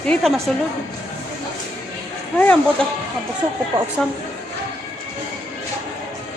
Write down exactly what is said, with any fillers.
Dito masulod. Ay, ang buta. Ang pusok ko pa usang.